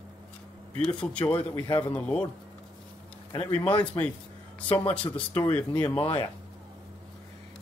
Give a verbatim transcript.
Beautiful joy that we have in the Lord. And it reminds me so much of the story of Nehemiah.